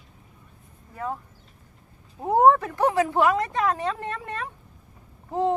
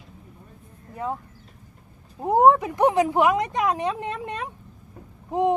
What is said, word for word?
เดี๋ยวอู้เป็นพุ่มเป็นพวงเลยจ้าเนี้ยมเนี้ยมเนี้ยมผู้